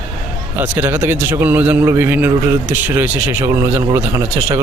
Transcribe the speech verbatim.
আজকে ঢাকা থেকে যে সকল নৌযানগুলো বিভিন্ন রুটের উদ্দেশ্যে রয়েছে সেই সকল নৌযানগুলো দেখানোর চেষ্টা